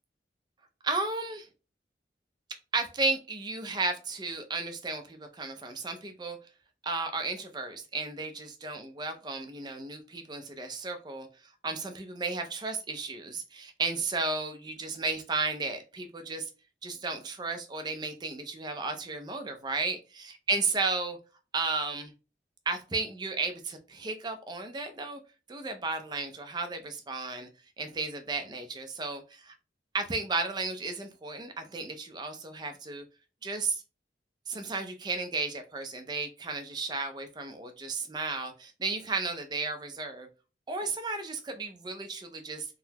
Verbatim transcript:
Um, I think you have to understand where people are coming from. Some people uh, are introverts and they just don't welcome, you know, new people into their circle. Um, some people may have trust issues, and so you just may find that people just just don't trust, or they may think that you have an ulterior motive, right? And so, um, I think you're able to pick up on that though through their body language or how they respond and things of that nature. So I think body language is important. I think that you also have to just sometimes you can't engage that person. They kind of just shy away from it or just smile. Then you kind of know that they are reserved. Or somebody just could be really truly just